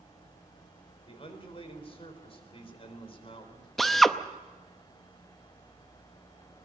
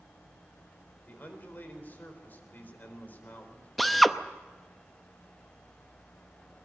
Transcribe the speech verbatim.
The undulating surface of these endless mountains